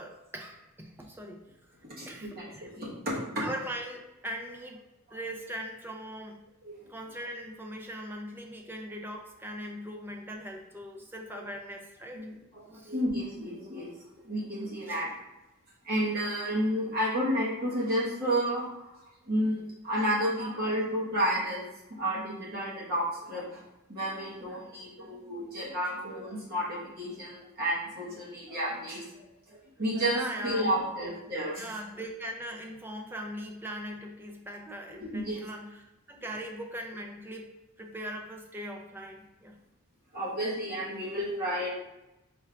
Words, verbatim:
sorry, our mind and need rest and from constant information. A monthly weekend detox can improve mental health. So self awareness, right? Yes, yes, yes. We can say that. And uh, I would like to suggest uh, mm, another people to try this uh, digital detox trip where we don't need to check our phones, notifications, and social media updates. We just Yeah, feel yeah. ourselves there. Yeah, they can uh, inform family, plan activities, pack uh, Yes, intentional, so carry book and mentally prepare for stay offline. Yeah. obviously, and we will try it